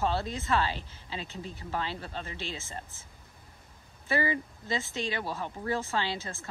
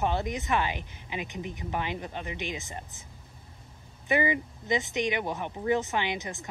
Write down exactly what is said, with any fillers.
Quality is high, and it can be combined with other data sets. Third, this data will help real scientists come